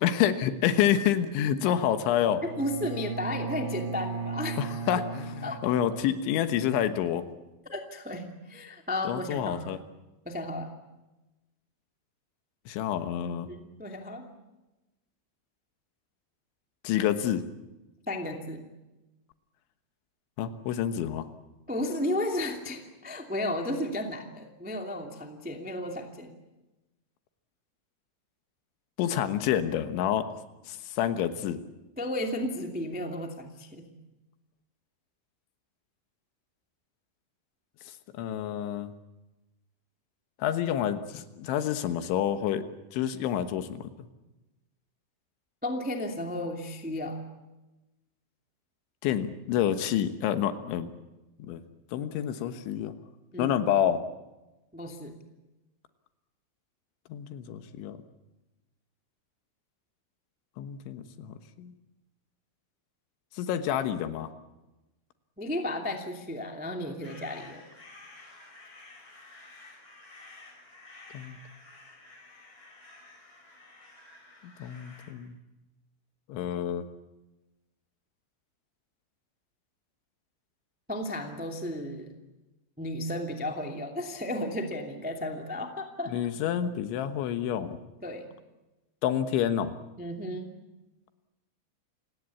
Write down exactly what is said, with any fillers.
哎，这么好猜哎，哦？不是，你的答案也太简单了吧？哦，没有提，应该提示太多，对，好，我怎么这么好猜？想好了，我想好了，想好了嗯，我想好了，几个字三个字，啊？卫生纸吗？不是，你为什么？没有，这是比较难的，没有那种常见，没有那么常见。不常见的，然后三个字，跟卫生纸比没有那么常见。呃，它是用来，它是什么时候会，就是用来做什么的？冬天的时候需要，电热器，呃，暖，呃，不对，冬天的时候需要暖暖嗯，包哦，不是，冬天的时候需要，冬天的时候需要，是在家里的吗？你可以把它带出去啊，然后你也可以在家里用。冬冬天，呃，通常都是女生比较会用，所以我就觉得你应该猜不到。女生比较会用，对，冬天哦，嗯哼，